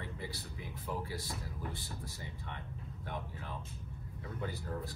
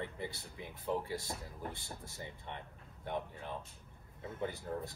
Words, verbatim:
Right mix of being focused and loose at the same time. Without, you know, everybody's nervous.